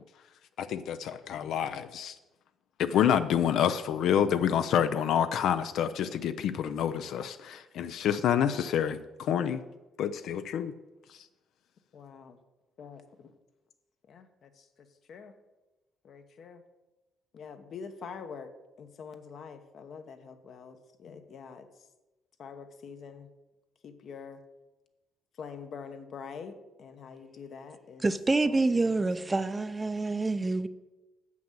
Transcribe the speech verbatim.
I think that's like our lives. If we're not doing us for real, then we're going to start doing all kind of stuff just to get people to notice us. And it's just not necessary. Corny, but still true. Wow. That, yeah, that's that's true. Very true. Yeah, be the firework in someone's life. I love that, Health Wells. Yeah, yeah, it's, it's firework season. Keep your flame burning bright, and how you do that is Cause baby, you're a fire.